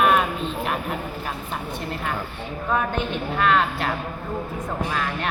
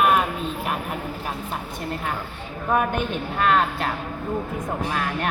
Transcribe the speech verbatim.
มีการทารุณกรรมสัตว์ใช่ไหมคะก็ได้เห็นภาพจากรูปที่ส่งมาเนี่ย